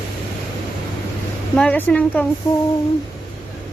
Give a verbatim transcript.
Mahal kasi ng kangkong.